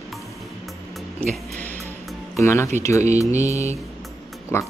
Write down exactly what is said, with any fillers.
Oke, dimana video ini